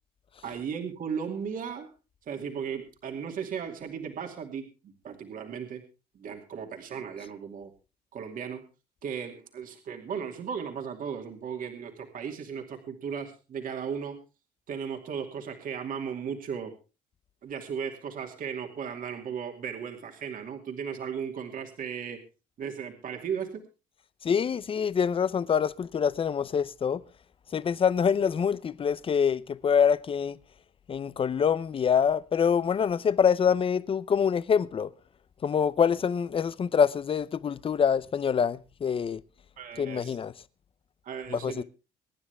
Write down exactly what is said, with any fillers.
Ahí en Colombia, o sea, es decir, porque no sé si a, si a ti te pasa, a ti particularmente, ya como persona, ya no como colombiano, que, que, bueno, supongo que nos pasa a todos, un poco que en nuestros países y nuestras culturas de cada uno tenemos todos cosas que amamos mucho y a su vez cosas que nos puedan dar un poco vergüenza ajena, ¿no? ¿Tú tienes algún contraste de ese- parecido a este? Sí, sí, tienes razón, todas las culturas tenemos esto. Estoy pensando en los múltiples que, que puede haber aquí en Colombia, pero bueno, no sé, para eso dame tú como un ejemplo, como cuáles son esos contrastes de tu cultura española que, que Pues, imaginas a ver, bajo ese... sí.